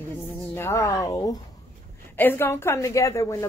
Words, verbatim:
No. It's gonna come together when the